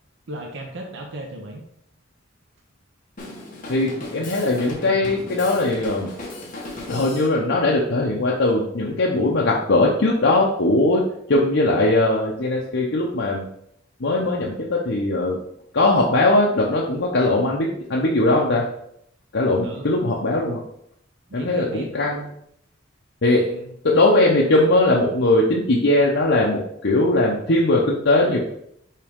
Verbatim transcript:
Loại cam kết bảo kê từ Mỹ. Thì em thấy là những cái cái đó thì hình như là nó đã được thể hiện qua từ những cái buổi mà gặp gỡ trước đó của Trump với lại uh, Zelensky cái lúc mà mới mới nhậm chức đó, thì uh, có họp báo á, đợt đó cũng có cãi lộn, anh biết anh biết điều đó không ta? Cãi lộn ừ. cái lúc họp báo luôn không? Em thấy là cũng căng. Thì đối với em thì Trump là một người chính trị gia, nó là một kiểu làm thiên về kinh tế nhiều,